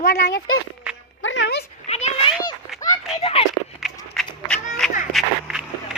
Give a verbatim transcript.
Wah, nangis guys, pernah nangis, ada yang nangis, oh tidak.